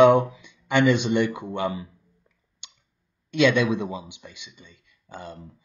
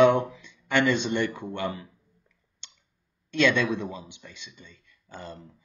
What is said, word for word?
and there's a local, um, yeah, they were the ones basically. Um,